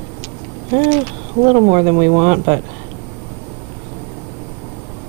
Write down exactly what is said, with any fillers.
Eh, a little more than we want, but